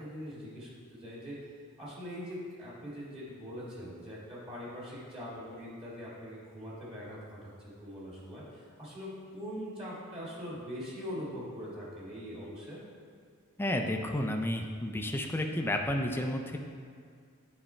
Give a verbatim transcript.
জিনিস জিজ্ঞেস করতে চাই যে আসলে এই যে আপনি যে যে বলেছেন যে একটা পারিপার্শ্বিক চাপ এবং ইত্যাদি আপনাকে ঘুমাতে ব্যাঘাত ঘটাচ্ছে ঘুমানোর সময়। আসলে কোন চাপটা আসলে বেশি অনুভব করে থাকেন এই অংশে? হ্যাঁ, দেখুন আমি বিশেষ করে একটি ব্যাপার নিজের মধ্যে